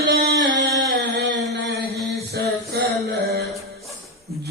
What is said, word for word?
नहीं सकल